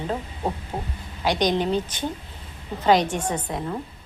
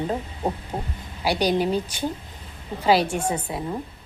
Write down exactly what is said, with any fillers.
ఉప్పు అయితే ఎండుమిర్చి ఫ్రై చేసేసాను.